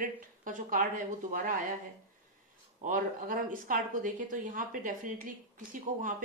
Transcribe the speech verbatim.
Credit का जो card है वो दोबारा आया है। और अगर हम इस कार्ड को देखें तो यहाँ पे डेफिनेटली किसी को वहां पे